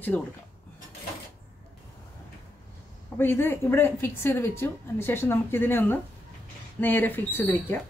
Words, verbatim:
ചെയ്ത് കൊടുക്കാം. അപ്പോൾ ഇത് ഇവിടെ ഫിക്സ് ചെയ്ത് വെച്ചു. അതിനുശേഷം നമുക്കിതിനെ ഒന്ന് നേരെ ഫിക്സ് ചെയ്ത് വെക്കാം.